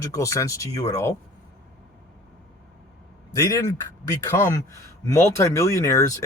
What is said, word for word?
logical sense to you at all? They didn't become multimillionaires